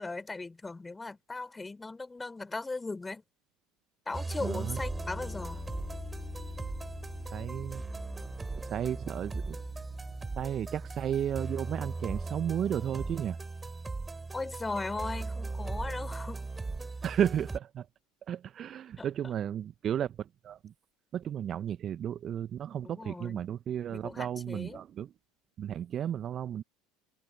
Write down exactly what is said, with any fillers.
Đấy, tại bình thường nếu mà tao thấy nó nâng nâng là tao sẽ dừng ấy. Tao cũng chưa uống Ờ, say quá bao giờ. say say sợ say thì chắc say ờ, vô mấy anh chàng sáu muối rồi thôi chứ nhỉ. Ôi giời ơi, không có đâu. Nói chung là kiểu là mình ờ, nói chung là nhậu nhẹt thì đôi, ừ, nó không Đúng tốt thiệt, nhưng rồi, mà đôi khi ờ, mình lâu cũng hạn lâu mình chế. ờ, kiểu mình hạn chế, mình lâu lâu mình